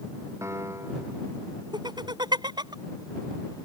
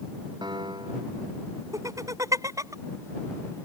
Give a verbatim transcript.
(no speech)